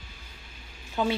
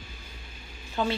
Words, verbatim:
เขามี